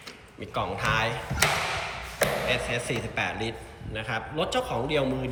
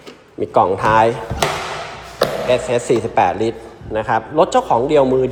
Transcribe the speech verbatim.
มีกล่องท้าย เอส เอส สี่สิบแปด ลิตรนะครับรถเจ้าของเดียวมือ